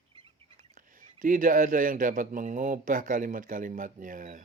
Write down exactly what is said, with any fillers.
Tidak ada yang dapat mengubah kalimat-kalimatnya.